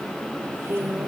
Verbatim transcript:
you.